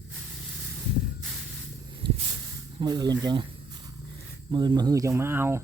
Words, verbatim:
มืออื่นจังมืออื่นมาฮือจังมาเอา